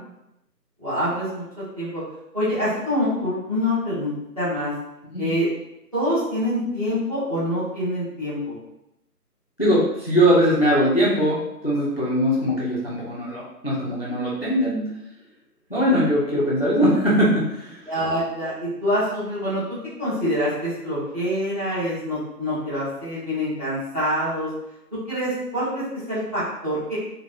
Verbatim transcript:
Guau, es mucho tiempo. Oye, así como un una preguntita más, Ujú. eh, ¿todos tienen tiempo o no tienen tiempo? Digo, si yo a veces me hago el tiempo, entonces, pues, no es como que ellos tampoco no lo no es como que no lo tengan. Bueno, yo quiero pensar eso. Ya, ya. Y tú asumes, bueno, ¿tú qué consideras? ¿Que es flojera, es no no quiero hacer, vienen cansados? ¿Tú crees cuál crees que sea el factor? ¿Qué